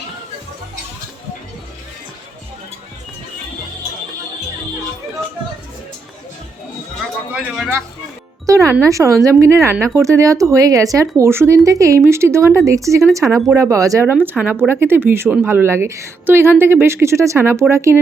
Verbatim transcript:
তো রান্নার সরঞ্জাম কিনে রান্না করতে দেওয়া তো হয়ে গেছে। আর পরশু দিন থেকে এই মিষ্টির দোকানটা দেখছি যেখানে ছানা পোড়া পাওয়া যায়, আর আমার ছানা পোড়া খেতে ভীষণ ভালো লাগে। তো এখান থেকে বেশ কিছুটা ছানা পোড়া কিনে